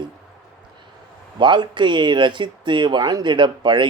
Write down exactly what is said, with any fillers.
வாழ்க்கையை ரசித்து வாழ்ந்திடப் பழகி